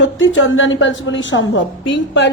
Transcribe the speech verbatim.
সত্যি চন্দ্রানী পালস বলেই সম্ভব। পিঙ্ক পাল